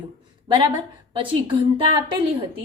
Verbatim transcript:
બરાબર. પછી ઘનતા આપેલી હતી